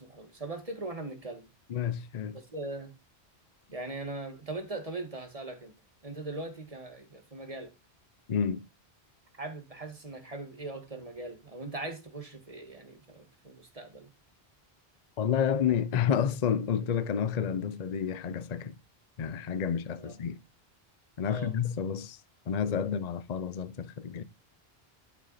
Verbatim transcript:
خالص هبقى افتكره واحنا بنتكلم. ماشي ماشي. بس آه، يعني انا، طب انت طب انت هسألك، انت انت دلوقتي ك... في مجالك، امم حابب حاسس انك حابب ايه اكتر مجال، او انت عايز تخش في ايه يعني في في المستقبل؟ والله يا ابني اصلا قلت لك انا واخد هندسه دي حاجه سكن، يعني حاجه مش اه. اساسيه. انا واخد اه. لسه، بص انا عايز اقدم على حوار وزاره الخارجيه.